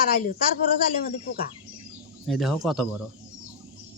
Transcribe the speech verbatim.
আড়াইলো তারপরে চালের মধ্যে পোকা। এই দেখো কত বড়।